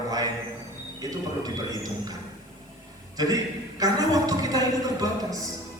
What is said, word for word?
lain itu perlu diperhitungkan. Jadi karena waktu kita ini terbatas,